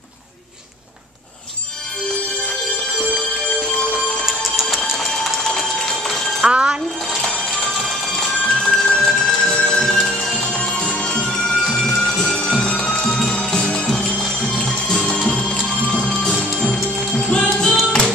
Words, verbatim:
On.